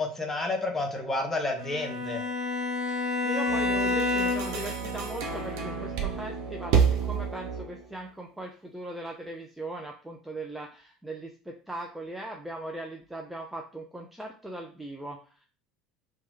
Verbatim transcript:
emozionale per quanto riguarda le aziende. Io poi devo dire che mi sono divertita molto perché questo festival, siccome penso che sia anche un po' il futuro della televisione, appunto del- degli spettacoli, eh, abbiamo realizzato, abbiamo fatto un concerto dal vivo